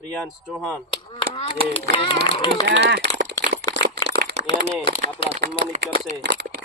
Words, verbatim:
પ્રિયાંશ ચૌહાણ જે એને આપણા સન્માનિત કરશે।